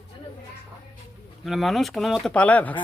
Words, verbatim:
মানে মানুষ কোনো মতে পালায় ভাগছে।